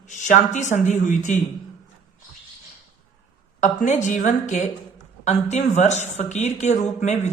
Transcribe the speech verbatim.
शांति संधि हुई थी। अपने जीवन के अंतिम वर्ष फकीर के रूप में